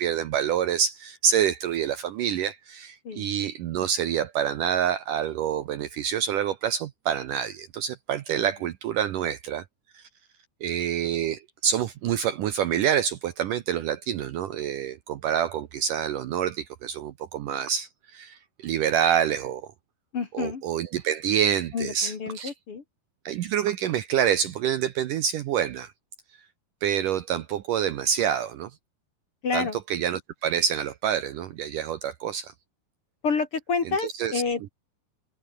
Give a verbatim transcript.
pierden valores, se destruye la familia Sí, y no sería para nada algo beneficioso a largo plazo para nadie. Entonces, parte de la cultura nuestra, eh, somos muy, fa- muy familiares supuestamente los latinos, ¿no? Eh, comparado con quizás los nórdicos que son un poco más liberales o, o- ujú, o independientes. independiente, sí, Ay, yo creo que hay que mezclar eso, porque la independencia es buena, pero tampoco demasiado, ¿no? claro. Tanto que ya no se parecen a los padres, ¿no? Ya, ya es otra cosa. Por lo que cuentas, Entonces, eh,